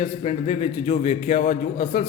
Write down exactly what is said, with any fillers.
ਇਸ ਪਿੰਡ ਦੇ ਵਿੱਚ ਜੋ ਵੇਖਿਆ ਵਾ, ਜੋ ਅਸਲ